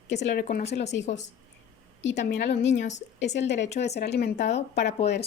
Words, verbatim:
que se le reconoce a los hijos y también a los niños es el derecho de ser alimentado para poder